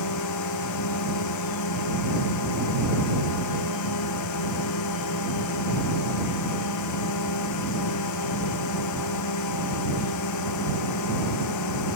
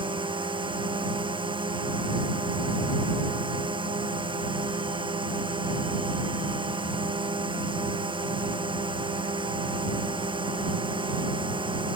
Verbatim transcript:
(no speech)